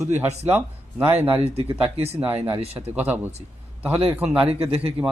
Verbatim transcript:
শুধুই হাসছিলাম, না এই নারীর দিকে তাকিয়েছি, না এই নারীর সাথে কথা বলছি। তাহলে এখন নারীকে দেখে কি